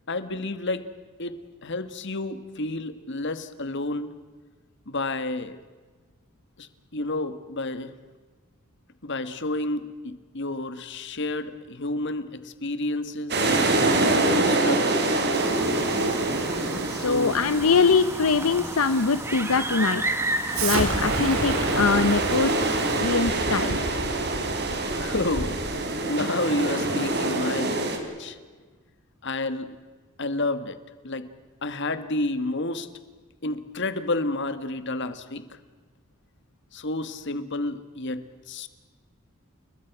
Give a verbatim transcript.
I believe like it helps you feel less alone by you know by by showing your shared human experiences and struggles. So I'm really craving some good pizza tonight, like authentic uh, Neapolitan style. Oh, now you are speaking my language. I I loved it. Like I had the most incredible margarita last week. So simple yet s-